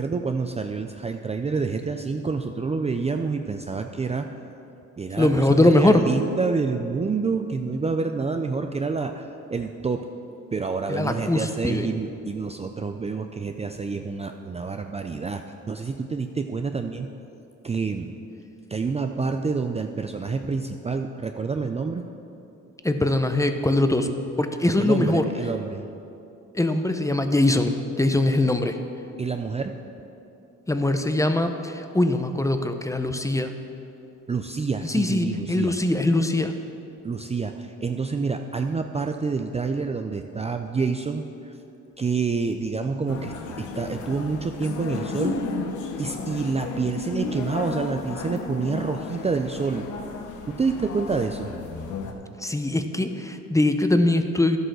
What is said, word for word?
Recuerdo cuando salió el, el trailer de G T A cinco, nosotros lo veíamos y pensaba que era, era lo mejor de lo mejor del mundo, que no iba a haber nada mejor, que era la, el top. Pero ahora era vemos G T A seis y, y nosotros vemos que G T A seis es una, una barbaridad. No sé si tú te diste cuenta también que, que hay una parte donde al personaje principal, recuérdame el nombre. El personaje, ¿cuál de los dos? Porque eso el es lo hombre, mejor. El hombre. El hombre se llama Jason. Jason es el nombre. ¿Y la mujer? La mujer se llama... Uy, no me acuerdo, creo que era Lucía. Lucía. Sí, sí, sí, Lucía. es Lucía, es Lucía. Lucía. Entonces, mira, hay una parte del tráiler donde está Jason que, digamos, como que está, estuvo mucho tiempo en el sol y, y la piel se le quemaba, o sea, la piel se le ponía rojita del sol. ¿Tú te diste cuenta de eso? Sí, es que de hecho también estoy